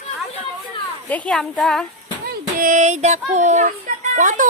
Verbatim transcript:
দেখি আমটা, এই দেখো কত